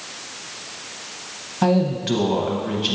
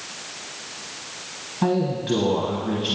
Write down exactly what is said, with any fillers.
I adore original